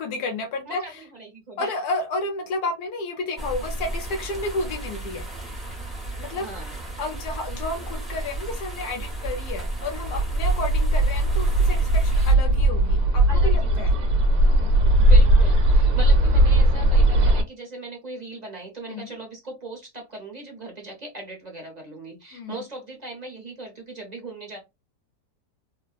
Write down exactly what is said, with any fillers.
खुद ही करने पड़ते हाँ, हैं। करनी पड़ेगी खुद। और और और मतलब आपने ना ये भी देखा होगा सैटिस्फैक्शन भी खुद ही मिलती है। मतलब हाँ, अब जहाँ जो हम खुद कर रहे हैं ना, जैसे हमने एडिट करी है और हम अपने अकॉर्डिंग कर रहे हैं तो उसकी सैटिस्फैक्शन अलग ही होगी। आपको भी अलग ही लगता है? होगी। बिल्कुल, मतलब कि मैंने ऐसा कई बार करा है कि जैसे मैंने कोई रील बनाई तो मैंने कहा हुँ, चलो अब इसको पोस्ट तब करूँगी जब घर पे जाके एडिट वगैरह कर लूँगी। हुँ, मोस्ट ऑफ द टाइम मैं यही करती हूँ कि जब भी घूमने जा